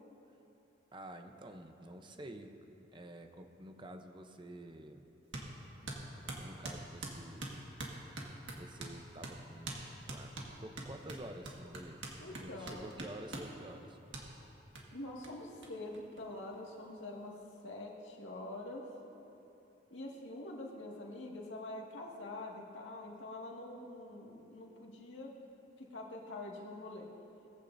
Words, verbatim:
Ah, então, não sei. É, no caso você... No caso você... Você tava com... Quantas horas no boleto? Chegou que horas, que horas? Nós somos cedo, então lá nós fomos eram umas sete horas. E assim, uma das minhas amigas, ela é casada e tal, então ela não, não podia ficar até tarde no rolê.